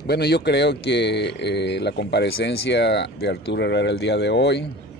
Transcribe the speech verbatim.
Bueno, yo creo que eh, la comparecencia de Arturo Herrera el día de hoy